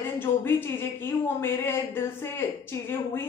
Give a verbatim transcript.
जो भी चीजें की वो मेरे दिल से चीजें हुई